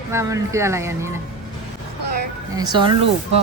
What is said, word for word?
ว่ามันคืออะไรอันนี้นะซ้อนลูกพ่อ